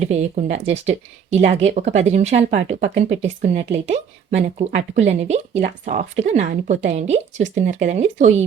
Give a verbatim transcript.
వేయకుండా జస్ట్ ఇలాగే ఒక పది నిమిషాల పాటు పక్కన పెట్టేసుకున్నట్లయితే మనకు అటుకులు అనేవి ఇలా సాఫ్ట్గా నానిపోతాయండి. చూస్తున్నారు కదండి. సో ఈ